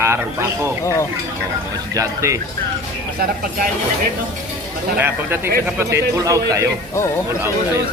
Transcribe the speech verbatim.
Aral pa ako. Oo. Oh, estudyante. Masarap pagkain mo, no? Masarap. Kaya pagdating sa kapatid, full out tayo. Oo. Full out.